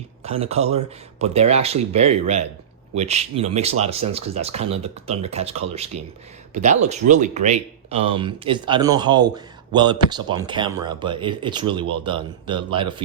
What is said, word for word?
kind of color, but they're actually very red, which, you know, makes a lot of sense because that's kind of the Thundercats color scheme. But that looks really great. Um, it's, I don't know how well it picks up on camera, but it, it's really well done. The light of